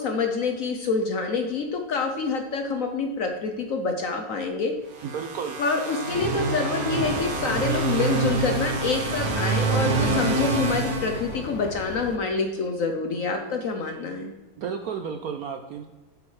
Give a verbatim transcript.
समझने की, सुलझाने की, तो काफ़ी हद तक हम अपनी प्रकृति को बचा पाएँगे। बिल्कुल। और उसके लिए बस ज़रूरत ये है कि सारे लोग मिल-जुल कर ना एक साथ आएँ और वो समझें कि हमारी प्रकृति को बचाना हमारे लिए क्यों ज़रूरी है। आपका क्या मानना है? बिल्कुल, बिल्कुल, मैं आपकी